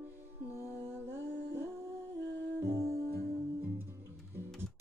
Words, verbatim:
(no speech)